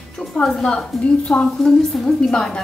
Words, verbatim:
Çok fazla büyük soğan kullanırsanız bir bardak